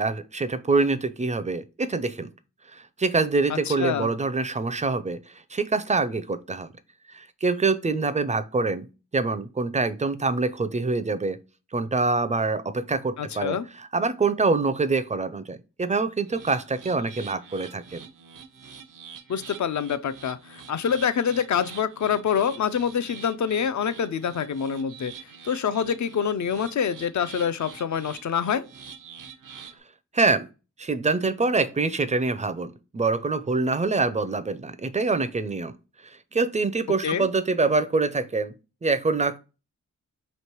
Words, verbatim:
আর সেটার পরিণতি কি হবে এটা দেখুন। যে কাজ দেরিতে আচ্ছা। করলে বড় ধরনের সমস্যা হবে, সেই কাজটা আগে করতে হবে। কেউ, কেউ তিন ধাপে ভাগ করেন। যেমন কোনটা একদম থামলে ক্ষতি হয়ে যাবে, কোনটা আবার অপেক্ষা করতে আচ্ছা। পারে, আবার কোনটা অন্যকে দিয়ে করানো যায়। এভাবেও কিন্তু কাজটাকে অনেকে ভাগ করে থাকেন। বুঝতে পারলাম ব্যাপারটা। আসলে দেখা যায় যে কাজ ভাগ করার পরও মাঝে মধ্যে সিদ্ধান্ত নিয়ে অনেকটা দ্বিধা থাকে মনের মধ্যে। তো সহজে কি কোনো নিয়ম আছে যেটা আসলে সবসময় নষ্ট না হয়? হ্যাঁ, সিদ্ধান্তের পর এক মিনিট সেটা নিয়ে ভাবুন। বড় কোনো ভুল না হলে আর বদলাবেন না। এটাই অনেকের নিয়ম। কেউ তিন টি প্রশ্ন ওকে। পদ্ধতি ব্যবহার করে থাকেন যে, "এখন না